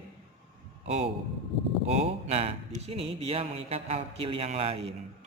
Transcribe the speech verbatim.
O. O. Nah, di sini dia mengikat alkil yang lain.